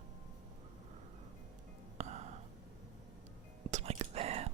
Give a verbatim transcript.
uh, to like there.